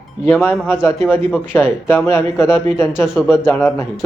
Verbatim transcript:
M I am हा जातीवादी पक्ष आहे, त्यामुळे आम्ही कदापि त्यांच्या सोबत जाणार नाही.